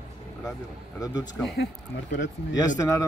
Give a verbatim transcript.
Radila, Raduckala. Marko, reci mi... Jeste, naravno.